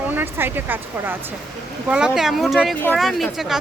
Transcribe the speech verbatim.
ওনার সাইডে কাজ করা আছে, গলাতে এমব্রয়ডারি করা, নিচে কাজ